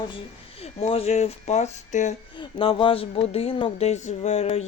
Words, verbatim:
може впасти на ваш будинок десь в